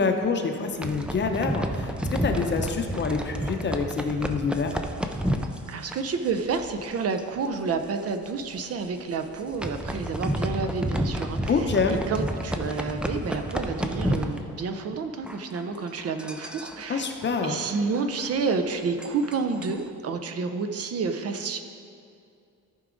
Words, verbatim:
La courge, des fois, c'est une galère. Est-ce que tu as des astuces pour aller plus vite avec ces légumes d'hiver? Alors, ce que tu peux faire, c'est cuire la courge ou la patate douce, tu sais, avec la peau, euh, après les avoir bien lavées, bien sûr. hein. Ok. Et quand tu vas laver, ben, la peau va devenir euh, bien fondante, hein, quand- finalement, quand tu la mets au four. Ah, Et super. sinon, tu sais, euh, tu les coupes en deux, alors tu les rôtis euh, faci-